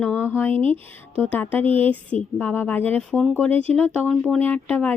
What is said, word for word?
নেওয়া হয়নি। তো তাড়াতাড়ি এসছি, বাবা বাজারে ফোন করেছিল, তখন পৌনে আটটা বাজে।